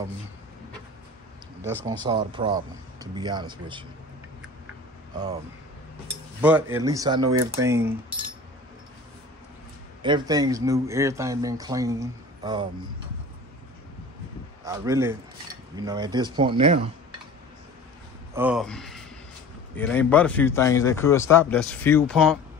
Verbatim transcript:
Um, that's gonna solve the problem, to be honest with you. Um, but at least I know everything. Everything's new. Everything been clean. Um, I really, you know, at this point now, um, it ain't but a few things that could stop. That's the fuel pump.